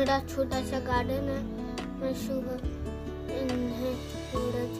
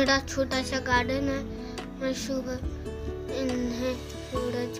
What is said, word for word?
मेरा छोटा सा गार्डन है और सुबह इन्हें सूरज